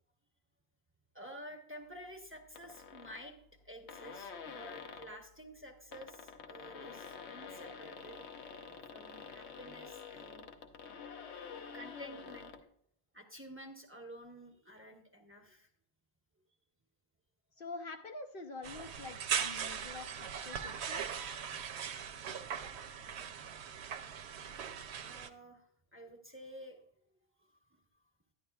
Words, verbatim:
Uh, temporary success might exist, but lasting success uh, is inseparable from happiness and contentment. Achievements alone aren't enough. So, happiness is almost like a measure of success in a sense. Uh, I would say